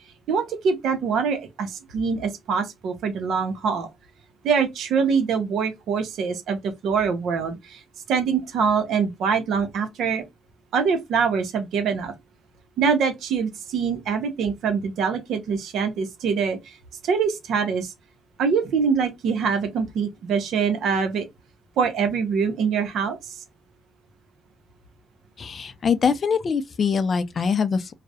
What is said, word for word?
You want to keep that water as clean as possible for the long haul. They are truly the workhorses of the flora world, standing tall and bright long after other flowers have given up. Now that you've seen everything from the delicate Lyshantis to the sturdy status, are you feeling like you have a complete vision of it for every room in your house? I definitely feel like I have a f-